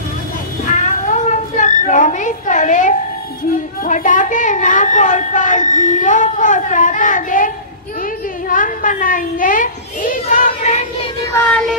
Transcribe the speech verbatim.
आओ हम सब प्रॉमिस करें फटाके ना फोड़कर जीवों को साथ दे, हम बनाएंगे इको फ्रेंडली दिवाली।